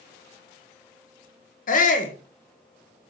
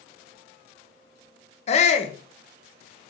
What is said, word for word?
Hey!